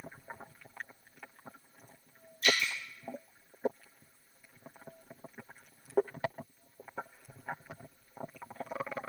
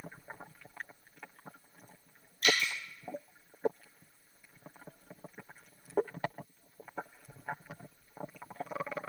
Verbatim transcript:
(no speech)